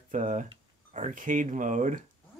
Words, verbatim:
the arcade mode.